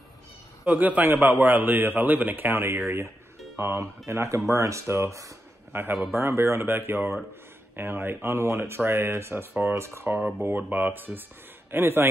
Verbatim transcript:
So a good thing about where I live, I live in a county area, um, and I can burn stuff. I have a burn barrel in the backyard and like unwanted trash as far as cardboard boxes, anything